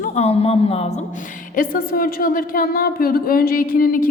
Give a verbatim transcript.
almam lazım. Esas ölçü alırken ne yapıyorduk? Önce ikinin iki